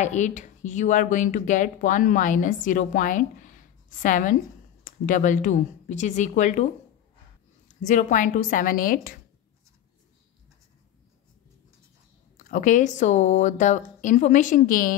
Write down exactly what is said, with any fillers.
it you are going to get one minus zero point seven two two, which is equal to zero point two seven eight. Okay, so the information gained